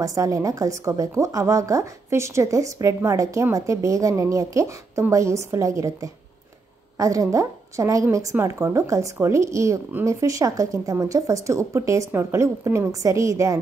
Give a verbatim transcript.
ಮಸಾಲೆನ ಕಲಿಸ್ಕೋಬೇಕು. ಆವಾಗ ಫಿಶ್ ಜೊತೆ ಸ್ಪ್ರೆಡ್ ಮಾಡೋಕ್ಕೆ ಮತ್ತು ಬೇಗ ನೆನೆಯೋಕ್ಕೆ ತುಂಬ ಯೂಸ್ಫುಲ್ ಆಗಿರುತ್ತೆ. ಅದರಿಂದ ಚೆನ್ನಾಗಿ ಮಿಕ್ಸ್ ಮಾಡಿಕೊಂಡು ಕಲಿಸ್ಕೊಳ್ಳಿ. ಈ ಫಿಶ್ ಹಾಕೋಕ್ಕಿಂತ ಮುಂಚೆ ಫಸ್ಟು ಉಪ್ಪು ಟೇಸ್ಟ್ ನೋಡ್ಕೊಳ್ಳಿ. ಉಪ್ಪು ನಿಮಗೆ ಸರಿ ಇದೆ